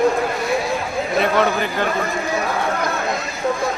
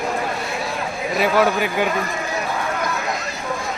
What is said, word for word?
Record break करते.